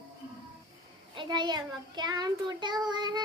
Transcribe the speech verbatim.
इधर ये मक्के आम टूटे हुए हैं।